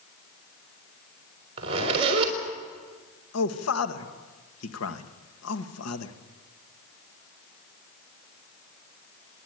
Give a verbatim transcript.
"Oh, Father," he cried. "Oh, Father."